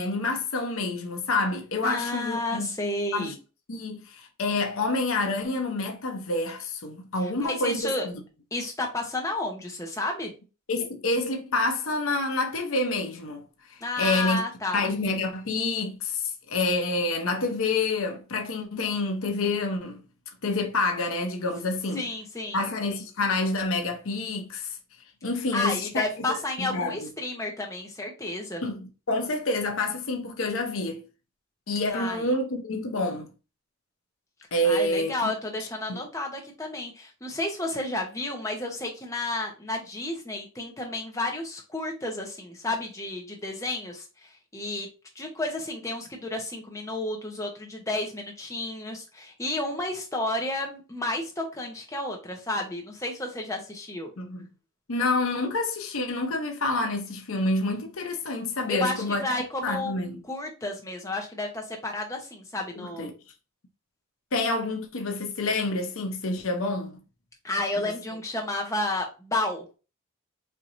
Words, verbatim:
Animação mesmo, sabe? Eu acho Ah, muito sei. acho que é Homem-Aranha no Metaverso, alguma Mas isso, coisa assim. isso tá passando aonde, você sabe? Esse esse passa na na T V mesmo. É, Ah, nesses tá. canais Megapix, é, na T V, para quem tem T V, T V paga, né, digamos assim. Sim, sim. Passa nesses canais da Megapix, enfim, Ah, esses e deve canais passar em algum assim, streamer também, certeza. com certeza, passa sim, porque eu já vi. E é Ai, muito, muito bom. ai, É, legal, eu tô deixando anotado aqui também. Não sei se você já viu, mas eu sei que na, na Disney tem também vários curtas, assim, sabe, de, de desenhos. E de coisa assim, tem uns que dura cinco minutos, outro de dez minutinhos, e uma história mais tocante que a outra, sabe? Não sei se você já assistiu. não, nunca assisti, nunca vi falar nesses filmes. Muito interessante saber. Eu Acho que acho eu vou que até vai anotar como também. curtas mesmo, eu acho que deve estar separado assim, sabe? No... Curtas. Tem algum que você se lembre, assim, que seja bom? Ah, eu Que lembro de um você... que chamava Bao.